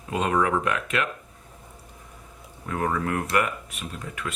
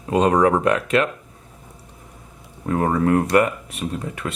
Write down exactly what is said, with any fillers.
We'll have a rubber back cap. We will remove that simply by twisting